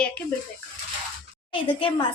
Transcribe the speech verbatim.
ಬಿಡಬೇಕು. ಇದಕ್ಕೆ